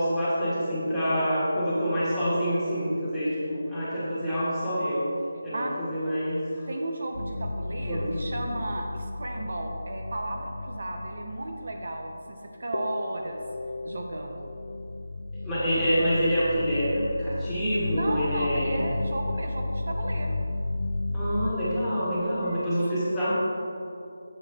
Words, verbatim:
Gosto bastante, assim, pra quando eu tô mais sozinho, assim, fazer, tipo: "Ai, quero fazer algo só eu". Eu vou Ah, fazer mais tem um jogo de tabuleiro que coisa. chama Scramble, é palavra cruzada, ele é muito legal, você você fica horas jogando. Ma ele é mas ele é o quê? Ele é aplicativo? Não, Ele não, ele é é jogo mesmo, jogo de tabuleiro. Ah, legal, legal. Depois vou pesquisar